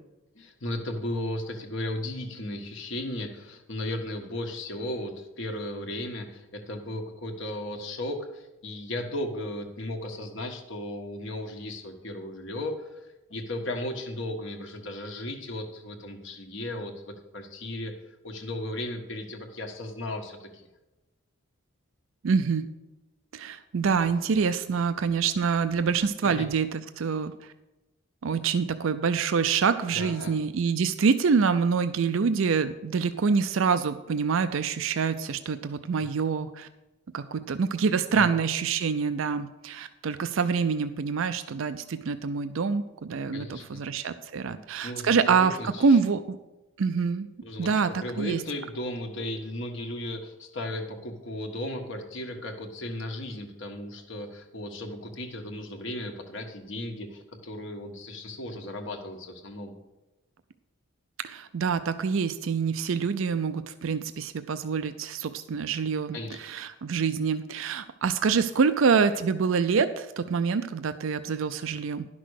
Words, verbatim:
Но это было, кстати говоря, удивительное ощущение. Ну, наверное, больше всего вот в первое время это был какой-то вот шок. И я долго не мог осознать, что у меня уже есть свое первое жилье. И это прям очень долго мне пришлось даже жить вот в этом жилье, вот в этой квартире. Очень долгое время перед тем, как я осознал все-таки. Мгм. Да, интересно, конечно, для большинства Мгм. людей этот, э, очень такой большой шаг в Да. жизни. И действительно, многие люди далеко не сразу понимают и ощущают се, что это вот мое, какое-то, ну, какие-то странные Мгм. ощущения, да. Только со временем понимаешь, что да, действительно, это мой дом, куда я готов Конечно. возвращаться и рад. Ну, Скажи, а в каком привыкнуть. во Мгм. Да, Называется так и есть. привыкнуть к дому, да и многие люди ставят покупку дома, квартиры как вот цель на жизнь, потому что вот, чтобы купить, это нужно время потратить, деньги, которые вот достаточно сложно зарабатываются в основном. Да, так и есть. И не все люди могут, в принципе, себе позволить собственное жилье Конечно. в жизни. А скажи, сколько тебе было лет в тот момент, когда ты обзавелся жильем?